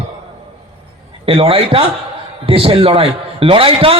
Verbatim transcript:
এই লড়াইটা দেশের লড়াই, লড়াইটা